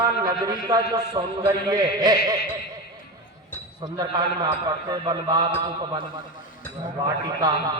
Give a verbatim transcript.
नगरी का जो सौंदर्य है, सुंदरकांड में आप पढ़ते बनवाट उपवन वाटिका